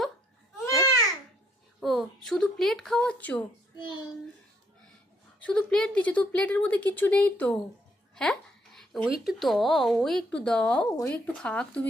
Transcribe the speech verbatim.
ও শুধু প্লেট খাওয়াচ্ছ? শুধু প্লেট দিচ্ছ তো, প্লেটের মধ্যে কিচ্ছু নেই তো? হ্যাঁ, ওই একটু দাও, ওই একটু দাও, ওই একটু খাক তুমি।